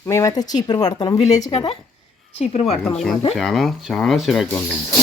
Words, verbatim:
మేమైతే చీపురు పడుతున్నాం, విలేజ్ కదా చీపురు పడతాం అన్నమాట. చాలా చాలా చిరాకుగా ఉంటుంది.